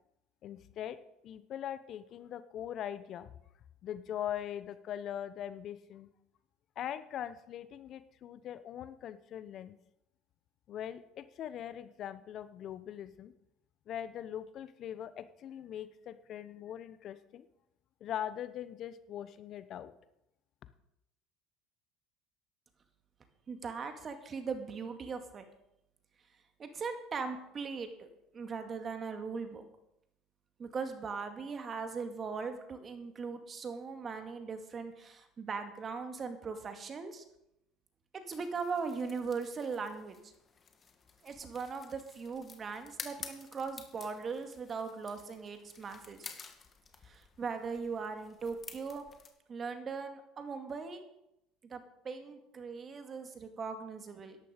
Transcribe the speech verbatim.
Instead, people are taking the core idea, the joy, the color, the ambition, and translating it through their own cultural lens. Well, it's a rare example of globalism where the local flavor actually makes the trend more interesting rather than just washing it out. That's actually the beauty of it. It's a template rather than a rule book. Because Barbie has evolved to include so many different backgrounds and professions, it's become a universal language. It's one of the few brands that can cross borders without losing its message. Whether you are in Tokyo, London, or Mumbai, the pink craze is recognizable.